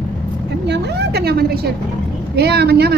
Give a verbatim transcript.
Kan nyaman, kan nyaman Rachel. Ya, yeah, nyaman.